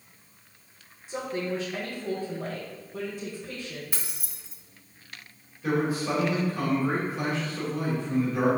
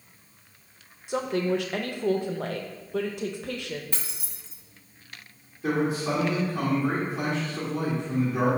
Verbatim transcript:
Something which any fool can lay, but it takes patience. There would suddenly come great flashes of light from the dark